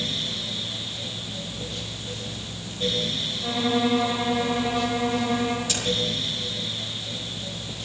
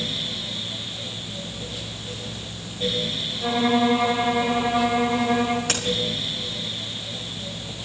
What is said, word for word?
(no speech)